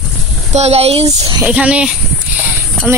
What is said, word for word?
তো গাইজ এখানে